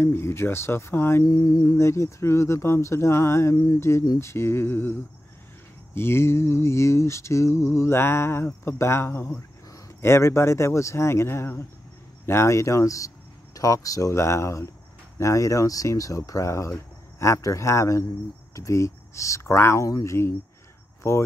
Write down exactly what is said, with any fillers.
You dress so fine that you threw the bums a dime, didn't you? You used to laugh about everybody that was hanging out. Now you don't talk so loud. Now you don't seem so proud after having to be scrounging for